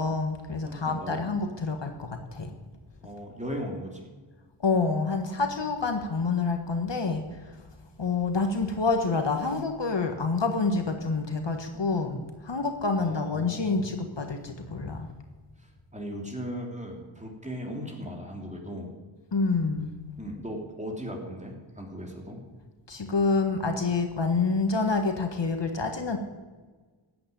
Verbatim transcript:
어, 그래서 다음 달에 한국 들어갈 것 같아. 어, 여행 오는 거지? 어, 한 사 주간 방문을 할 건데 어, 나 좀 도와주라. 나 한국을 안 가본 지가 좀 돼가지고 한국 가면 나 원시인 취급받을지도 몰라. 아니 요즘은 볼 게 엄청 많아 한국에도. 음, 음, 너 어디 갈 건데? 한국에서도? 지금 아직 완전하게 다 계획을 짜지는